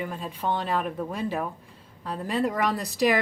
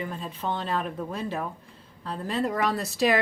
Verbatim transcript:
and had fallen out of the window. Uh, the men that were on the stairs